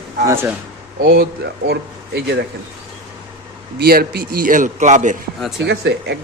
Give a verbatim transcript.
আচ্ছা ও ওর এই যে দেখেন বিআরপিইএল ক্লাবের, ঠিক আছে।